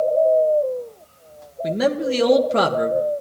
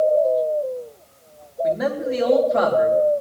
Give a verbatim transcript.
Remember the old proverb,